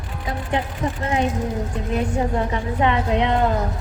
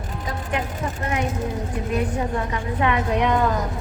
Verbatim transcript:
깜짝 서프라이즈 준비해주셔서 감사하고요.